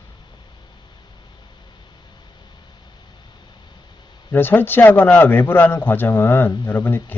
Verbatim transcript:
설치하거나 외부로 하는 과정은 여러분이